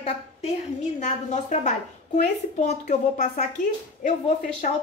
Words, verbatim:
Tá terminado o nosso trabalho. Com esse ponto que eu vou passar aqui, eu vou fechar o